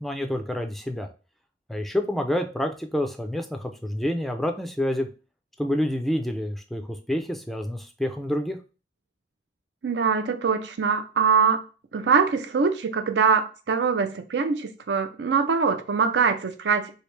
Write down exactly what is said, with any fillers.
но не только ради себя. А еще помогает практика совместных обсуждений и обратной связи, чтобы люди видели, что их успехи связаны с успехом других. Да, это точно. А бывают ли случаи, когда здоровое соперничество, наоборот, помогает сыграть